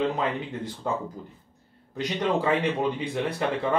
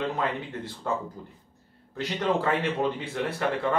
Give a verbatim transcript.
Nu mai e nimic de discutat cu Putin. Președintele Ucrainei, Volodymyr Zelensky, a declarat